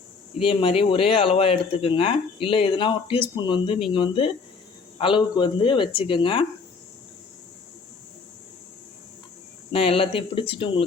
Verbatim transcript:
இதே மாதிரி ஒரே அளவாக எடுத்துக்கோங்க. இல்லை எதுனா ஒரு டீஸ்பூன் வந்து நீங்கள் வந்து அளவுக்கு வந்து வச்சுக்கோங்க. நான் எல்லாத்தையும் பிடிச்சிட்டு உங்களுக்கு